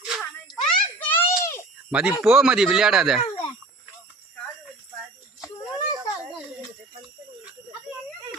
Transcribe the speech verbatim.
மதி போ மதி விளையாடாத.